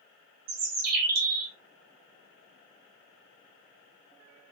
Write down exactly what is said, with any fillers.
(no speech)